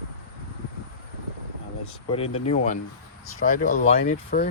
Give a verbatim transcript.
Now let's put in the new one. Let's try to align it first.